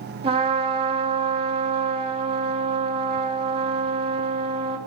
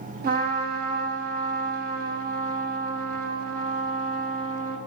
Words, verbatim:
(no speech)